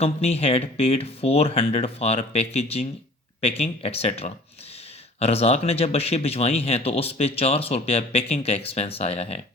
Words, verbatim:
Company had paid four hundred for packaging, packing, et cetera. Razzaq ने जब बशे भिजवाई हैं तो उस पर चार सौ रुपया पैकिंग का एक्सपेंस आया है.